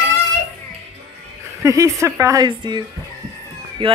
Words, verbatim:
He surprised you.